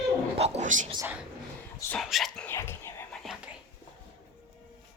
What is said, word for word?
Pokúsim sa. Som už nejaký, neviem, a nejakej.